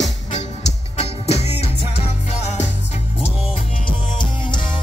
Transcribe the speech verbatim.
(no speech)